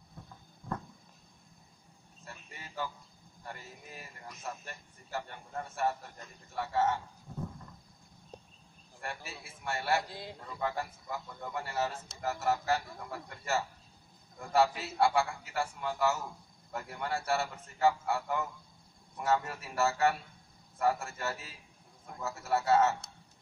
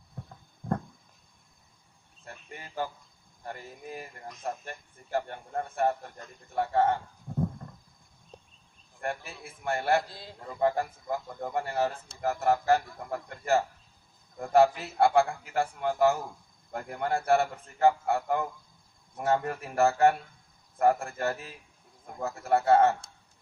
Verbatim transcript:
Safety talk hari ini dengan subjek sikap yang benar saat terjadi kecelakaan. Safety is my life merupakan sebuah pedoman yang harus kita terapkan di tempat kerja. Tetapi apakah kita semua tahu bagaimana cara bersikap atau mengambil tindakan saat terjadi sebuah kecelakaan?